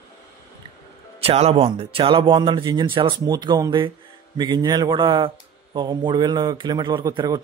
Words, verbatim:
చాలా బాగుంది, చాలా బాగుందండి. ఇంజిన్ చాలా స్మూత్గా ఉంది. మీకు ఇంజిన్ కూడా ఒక మూడు వేల కిలోమీటర్ల వరకు తిరగచ్చు.